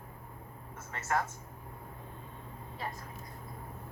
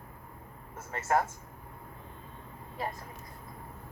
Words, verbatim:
Does it make sense? Yes.